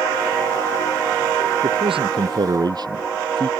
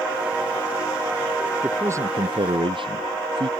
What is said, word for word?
The present Confederation